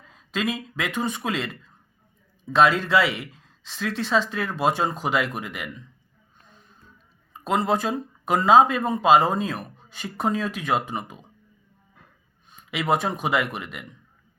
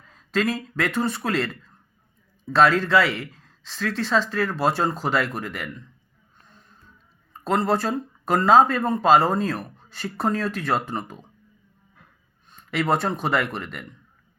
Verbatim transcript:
তিনি বেথুন স্কুলের গাড়ির গায়ে স্মৃতিশাস্ত্রের বচন খোদাই করে দেন। কোন বচন? কন্যাপ এবং পালনীয় শিক্ষণীয়তি যত্নত, এই বচন খোদাই করে দেন।